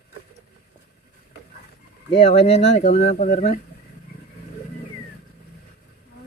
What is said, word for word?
Okay, okay na yun, no? Ikaw na lang, Pag-Herman.